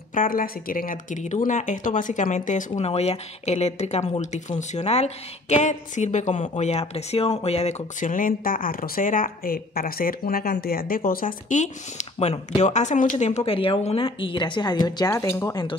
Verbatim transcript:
comprarla, si quieren adquirir una. Esto básicamente es una olla eléctrica multifuncional que sirve como olla a presión, olla de cocción lenta, arrocera, eh, para hacer una cantidad de cosas. Y bueno, yo hace mucho tiempo quería una y gracias a Dios ya la tengo. Entonces